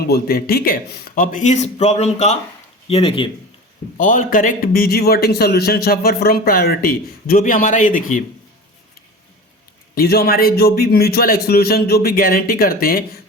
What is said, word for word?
बोलते हैं, ठीक है। अब इस प्रॉब्लम का ये देखिए, all correct busy वर्टिंग solution suffer from priority. जो भी हमारा ये देखिए, ये जो हमारे जो भी म्यूचुअल एक्सक्लूजन जो भी गारंटी करते हैं,